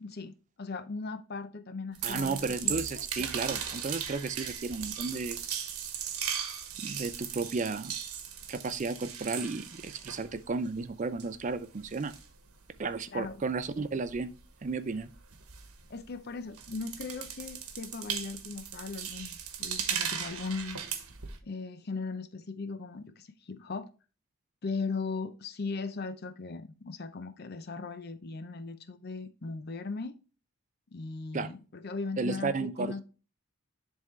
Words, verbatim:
Sí, o sea, una parte también así Ah, no, pero y entonces sí, claro. Entonces creo que sí requiere un montón de, de tu propia capacidad corporal y expresarte con el mismo cuerpo. Entonces, claro que funciona. Claro, claro. Por, con razón bailas bien, en mi opinión. Es que por eso, no creo que sepa bailar como tal algún, o sea, tipo algún eh, género en específico, como yo que sé, hip hop, pero sí eso ha hecho que, o sea, como que desarrolle bien el hecho de moverme y, claro, porque obviamente el estar en coro.